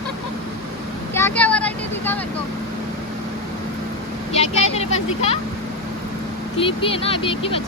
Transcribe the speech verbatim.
क्या क्या वैरायटी दिखा मेरे को, क्या क्या है तेरे पास दिखा। क्लिप भी है ना, अभी एक ही बचा